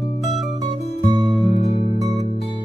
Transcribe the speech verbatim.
(no speech)